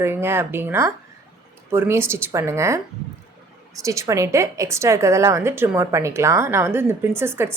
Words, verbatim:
அப்படின்னா பொறுமையாக ஸ்டிச் பண்ணுங்கள். ஸ்டிச் பண்ணிவிட்டு எக்ஸ்ட்ரா இருக்கிறதெல்லாம் வந்து ட்ரிம் அவுட் பண்ணிக்கலாம். நான் வந்து இந்த பிரின்சஸ் கட்